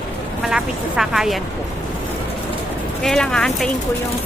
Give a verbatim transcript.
Malapit sa sakayan po. Kaya lang aantayin ko yung